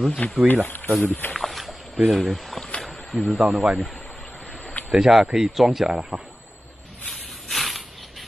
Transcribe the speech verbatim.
自己堆了，在这里堆在这里，一直到那外面。等一下可以装起来了哈。